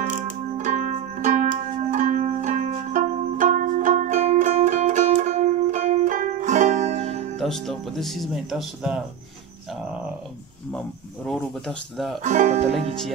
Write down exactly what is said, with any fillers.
تاسو ته په دې سیز باندې تاسو دا رورو به تاسو ته دا پته لګي چې